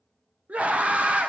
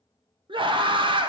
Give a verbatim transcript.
(no speech)